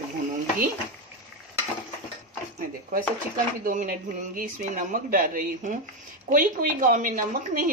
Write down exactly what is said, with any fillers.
भूनूंगी। देखो ऐसा चिकन भी दो मिनट भूनूंगी। इसमें नमक डाल रही हूँ। कोई कोई गांव में नमक नहीं